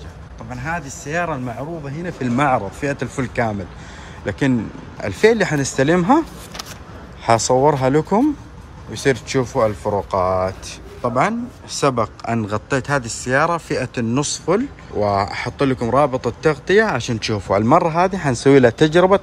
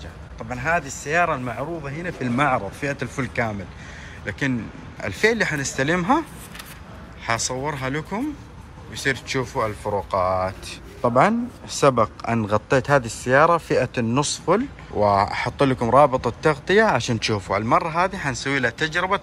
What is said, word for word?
طبعا هذه السيارة المعروضة هنا في المعرض فئة الفل كامل، لكن الفئة اللي حنستلمها حصورها لكم ويصير تشوفوا الفروقات. طبعا سبق ان غطيت هذه السيارة فئة النص فل، واحط لكم رابط التغطية عشان تشوفوا. المرة هذه حنسوي لها تجربة